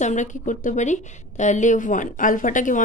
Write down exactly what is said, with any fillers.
আমরা কি করতে পারি তাহলে ওয়ান আলফাটাকে